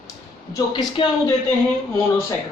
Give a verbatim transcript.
जो किसके अणु देते हैं? मोनोसैकराइड।